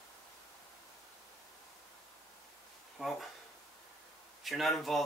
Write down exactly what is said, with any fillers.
Well, if you're not involved